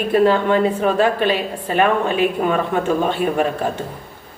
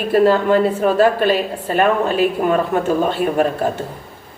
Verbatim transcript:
മാന്യ ശ്രോതാക്കളെ, അസ്സലാമു അലൈക്കും വറഹ്മത്തുള്ളാഹി വബറകാതുഹു.